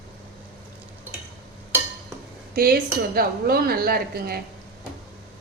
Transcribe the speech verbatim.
Taste வந்து அவ்வளோ நல்லா இருக்குங்க.